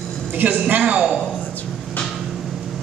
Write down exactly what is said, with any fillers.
Because now